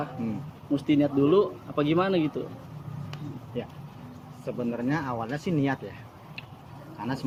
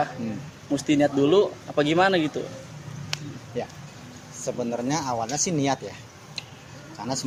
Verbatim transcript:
Hmm. Mesti niat dulu apa gimana gitu? Ya, sebenarnya awalnya sih niat ya, karena